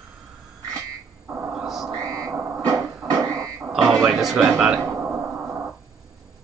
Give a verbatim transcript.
Oh wait, let's go about it.